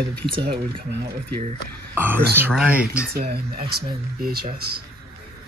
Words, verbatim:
The Pizza Hut would come out with your oh, that's right. pizza and X-Men V H S.